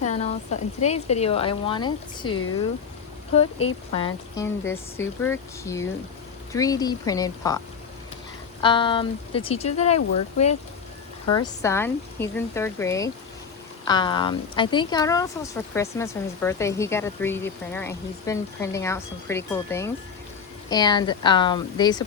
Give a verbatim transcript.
channel. So in today's video I wanted to put a plant in this super cute three D printed pot. Um, the teacher that I work with, her son, he's in third grade. Um, I think, I don't know if it was for Christmas or his birthday, he got a three D printer and he's been printing out some pretty cool things. And um, they